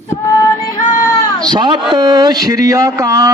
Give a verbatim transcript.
ਸਤਿ ਸ਼੍ਰੀ ਅਕਾਲ।